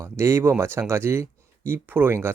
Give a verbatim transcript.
네이버 마찬가지 이 퍼센트인가